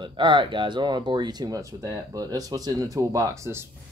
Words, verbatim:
But, alright guys, I don't want to bore you too much with that, but that's what's in the toolbox this